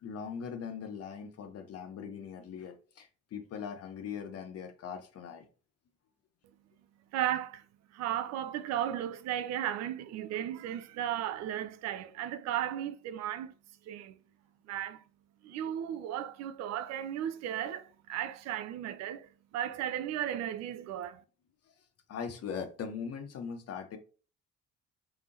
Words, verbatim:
longer than the line for that Lamborghini earlier. People are hungrier than their cars tonight. Fact, half of the crowd looks like they haven't eaten since the lunchtime, and the car meets demand strain. Man, you walk, you talk, and you stare at shiny metal, but suddenly your energy is gone. I swear, the moment someone started